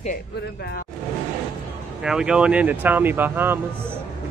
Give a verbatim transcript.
Okay, with a bow. Now we're going into Tommy Bahamas.